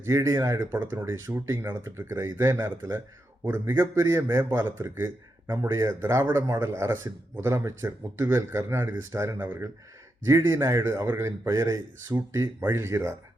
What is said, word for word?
GT Naidu படத்தினுடைய shooting நடந்துட்டு இருக்கிற இதே நேரத்தில் ஒரு மிகப்பெரிய மேம்பாலத்திற்கு நம்முடைய திராவிட மாடல் அரசின் முதலமைச்சர் முத்துவேல் கருணாநிதி ஸ்டாலின் அவர்கள் ஜிடி நாயுடு அவர்களின் பெயரை சூட்டி மகிழ்கிறார்.